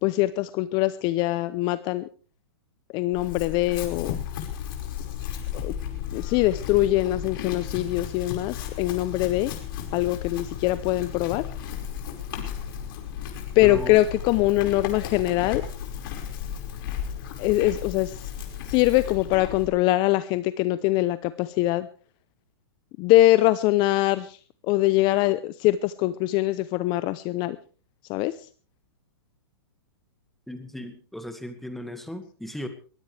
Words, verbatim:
pues, ciertas culturas que ya matan en nombre de, o o sí, destruyen, hacen genocidios y demás en nombre de algo que ni siquiera pueden probar. Pero Pero creo que como una norma general es es, o sea, s sirve como para controlar a la gente que no tiene la capacidad de razonar o de llegar a ciertas conclusiones de forma racional, ¿sabes? Sí, sí, o sea, sí entiendo en eso. Y sí, yo